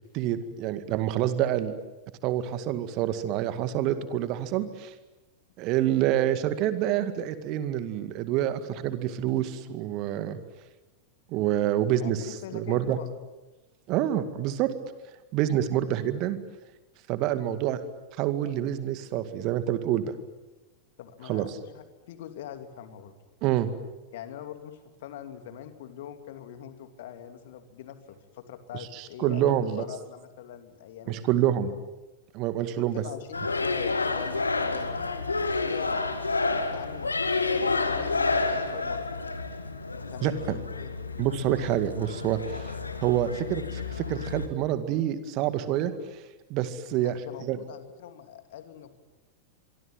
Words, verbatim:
تيجي يعني لمّا خلاص بقى ال التطوّر حصل والثورة الصناعية حصلت وكل ده حصل، ال الشركات بقى لقت إيه، إن الأدوية أكتر حاجة بتجيب فلوس و و وbusiness بالنسبة لك. مُربح. آه، بالضبط، business مُربح جدًا، فبقى الموضوع اتحوّل لbusiness صافي زي ما أنت بتقول بقى. طب أنا خلاص. في حاجة في جزئية عايز أفهمها برضه. إمم. يعني أنا برضه مش مقتنع إن زمان كلّهم كانوا بيموتوا وبتاع، يعني مثلًا لو جينا في الفترة بتاعة مش إيه، أيام كلّهم بس، الفراعنة مثلًا، أيام مش ال كلّهم، ما ما قالش دول كلّهم كانوا بس. عايشين إزاي؟ هل يعني هي بتتعامل بيموتوا إزاي في مرض؟ ما تفهمش لأ، بيحصل إيه؟ بُص هاقول لك حاجة، بُص هو هو فكرة ف فكرة خلق المرض دي صعبة شوية، بس هو يع مش موجود على فكرة، هم قالوا إنه